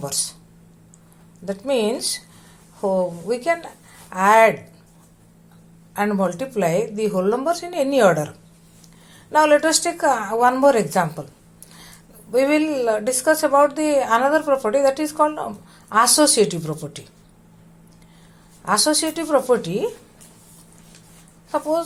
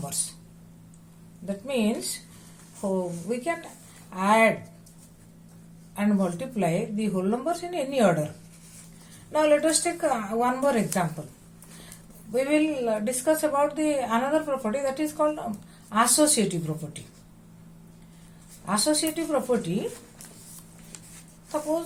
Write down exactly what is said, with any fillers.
numbers. That means oh, we can add and multiply the whole numbers in any order. Now let us take uh, one more example. We will uh, discuss about the another property that is called um, associative property. Associative property, suppose